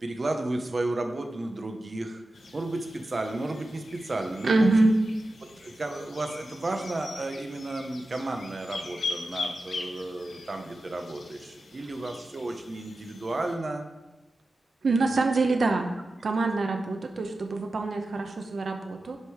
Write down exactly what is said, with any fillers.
перекладывают свою работу на других. Может быть, специально, может быть, не специально. Ну, в Мгм. общем, вот ка у вас это важно, э, именно командная работа над, э, там, где ты работаешь? Или у вас всё очень индивидуально? На самом деле, да, командная работа, то есть чтобы выполнять хорошо свою работу.